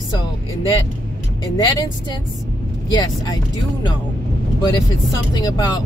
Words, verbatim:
So in that in that instance, yes, I do know. But if it's something about